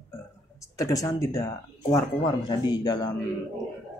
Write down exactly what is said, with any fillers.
uh, terkesan tidak keluar-keluar misalnya di dalam